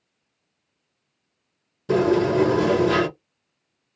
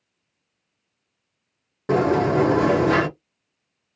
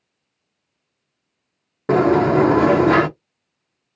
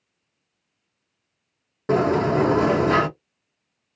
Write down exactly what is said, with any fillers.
(no speech)